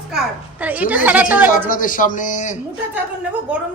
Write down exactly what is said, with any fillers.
তাহলে এটা ছাড়া তো আপনাদের সামনে মুঠা চাদর নেব গরম